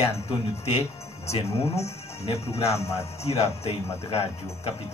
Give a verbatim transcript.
Antônio T, dezenono, no programa Tira Teima de Rádio Capital.